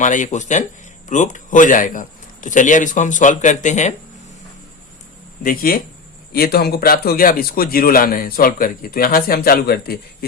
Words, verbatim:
हमारा ये question proved हो जाएगा। तो चलिए अब इसको हम सॉल्व करते हैं। देखिए ये तो हमको प्राप्त हो गया, अब इसको जीरो लाना है सॉल्व करके। तो यहां से हम चालू करते हैं।